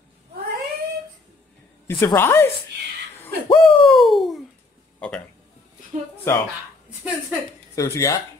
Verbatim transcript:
What? You surprised? Yeah. Woo! Okay. So, so what you got?